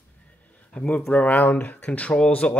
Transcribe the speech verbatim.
I've moved around controls a